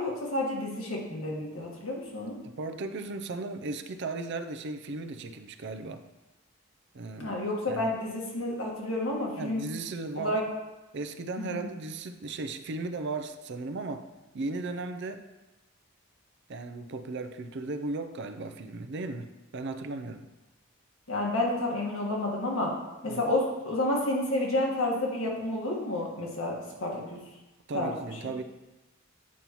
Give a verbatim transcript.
Yoksa sadece dizi şeklinde miydi? Hatırlıyor musun onu? Spartaküs'ün sanırım eski tarihlerde şey filmi de çekilmiş galiba. Ee, Ha, yoksa yani ben dizisini hatırlıyorum ama yani film dizisi var. olarak. Eskiden Hı hı. herhalde dizisi şey filmi de var sanırım ama yeni dönemde yani bu popüler kültürde bu yok galiba filmi değil mi? Ben hatırlamıyorum. Yani ben de tam emin olamadım ama Hı. mesela o, o zaman senin seveceğin tarzda bir yapım olur mu? Mesela Spartaküs Tabii tarzı bir ki şey. tabii